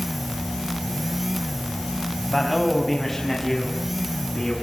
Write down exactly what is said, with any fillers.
But oh, being a nephew, be